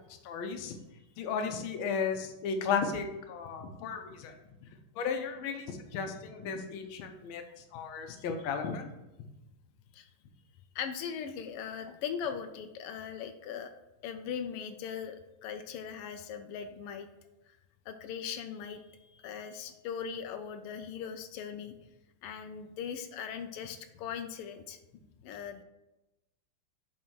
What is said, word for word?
stories, the Odyssey is a classic uh, for a reason. But are you really suggesting these ancient myths are still relevant? Absolutely. Uh, think about it. Uh, like uh, every major culture has a blood myth, a creation myth, a story about the hero's journey, and these aren't just coincidence. Uh,